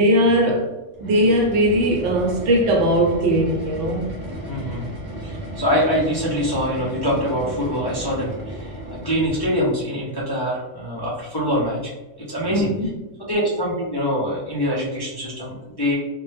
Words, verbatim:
They are they are very uh, strict about cleaning, you know. Mhm. So I, I recently saw, you know, you talked about football. I saw them uh, cleaning stadiums in, in Qatar uh, after football match. It's amazing. Mm. So they expanded, you know, uh, Indian education system. They